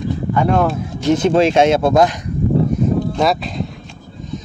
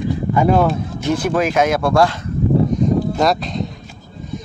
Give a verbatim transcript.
Ano, G C Boy, kaya pa ba? Nak?